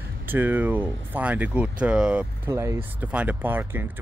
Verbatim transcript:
to find a good uh, place, to find a parking, to